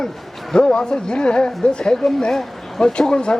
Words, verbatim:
너 와서 일해. 너 세금 내. 어, 죽은 사람